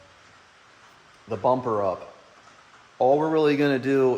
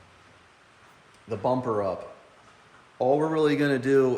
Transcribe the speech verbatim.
the bumper up. All we're really going to do